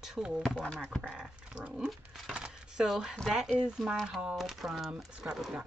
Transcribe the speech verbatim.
tool for my craft room. So that is my haul from scrapbook dot